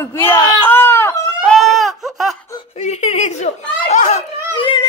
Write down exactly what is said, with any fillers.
Cuidado. ¡Ah! ¡Ah! ¡Ah! ¡Miren eso! ¡Ah! ¡Miren